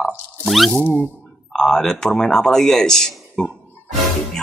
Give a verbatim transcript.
Uh, ada permen apa lagi guys? Uh, ini